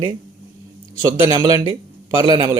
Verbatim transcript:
శుద్ధ నెమలండి, పర్ల నెమలు.